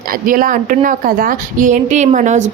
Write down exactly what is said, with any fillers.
ఇలా అంటున్నావు కదా, ఏంటి మనోజ్